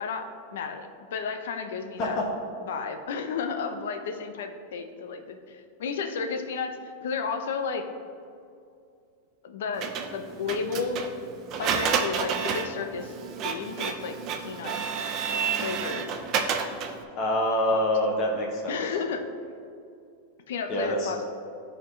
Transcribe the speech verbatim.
I'm not mad at it, but that kind of gives me that vibe of like the same type of taste. So like the, when you said circus peanuts, because they're also like the the label is like big circus food, like peanut. Oh, that makes sense. Peanut yeah, flavor puff.